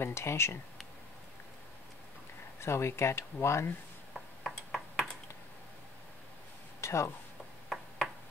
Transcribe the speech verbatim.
intention. So we get one toe